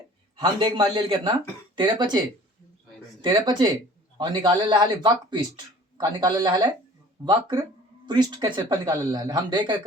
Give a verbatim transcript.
हम देख मार लिया कितना तेरह पचे तेरह पचे और निकाले ला है वक्र पृष्ठ का निकाले ला है वक्र पृष्ठ के क्षेत्रफल निकाले ला है हम देख